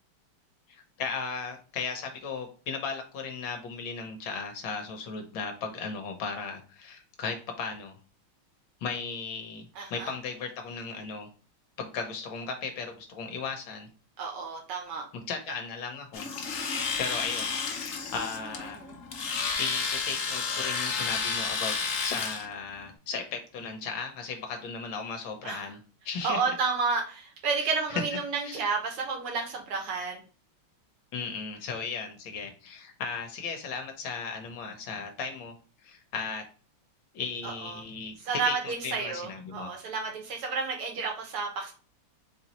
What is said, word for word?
Kaya, ah, kaya sabi ko binabalak ko rin na bumili ng tsaa sa susunod na pag-ano ko para kahit papaano may may Oo. pang-divert ako ng ano, pagka gusto kong kape pero gusto kong iwasan Oo, tama. magtsa-tsaa na lang ako. Pero ayun, ah, i-te-take note ko rin yung sinabi mo about sa sa epekto ng tsaa kasi baka dun naman ako masobrahan. Oo, tama. Puwede ka namang uminom ng tsaa basta 'wag mo lang sobrahan. Mm, so iyon, sige. Ah, sige salamat sa ano mo, ah, sa time mo at Oo, i te-take salamat note din ko yung mga sa'yo. sinabi mo. Oo, salamat din sa'yo. Sobrang nag-enjoy ako sa paks